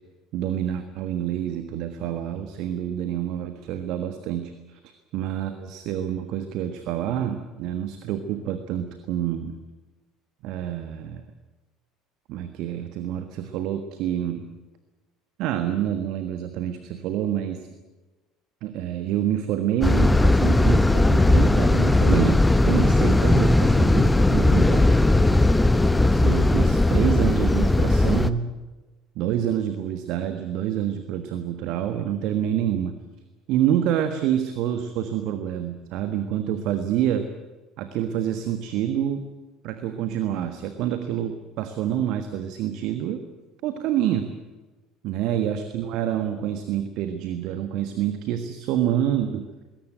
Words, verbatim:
dominar o inglês e puder falá-lo, sem dúvida nenhuma vai te ajudar bastante. Mas eu, uma coisa que eu ia te falar, né, não se preocupa tanto com... É, como é que é? Teve uma hora que você falou que... Ah, não, não lembro exatamente o que você falou, mas é, eu me formei... Dois anos de publicidade, dois anos de produção cultural e não terminei nenhuma. E nunca achei isso fosse, fosse um problema, sabe? Enquanto eu fazia, aquilo fazia sentido para que eu continuasse. E quando aquilo passou a não mais fazer sentido, eu fui outro caminho, né? E acho que não era um conhecimento perdido, era um conhecimento que ia se somando